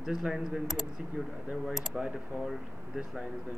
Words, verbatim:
This line is going to be executed, otherwise by default this line is going